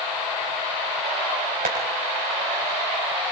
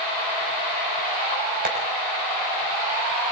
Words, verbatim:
(no speech)